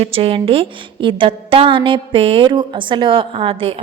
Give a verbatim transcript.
చేయండి. ఈ దత్త అనే పేరు అసలు అదే